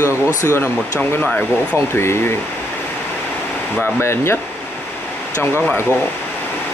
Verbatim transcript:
Gỗ sưa là một trong cái loại gỗ phong thủy và bền nhất trong các loại gỗ.